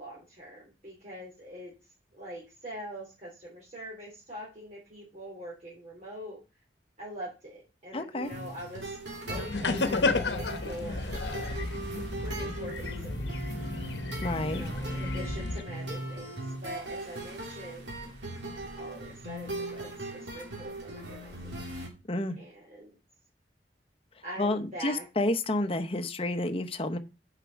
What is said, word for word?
long term because it's like sales, customer service, talking to people, working remote. I loved it. And, you Okay. know, I was only paying rent for uh, three or four days a week, Right. um, in addition to my other things. But as I mentioned, all of a sudden the rug has been pulled from under my feet. Mm. And I'm Well, just back. based on the history that you've told me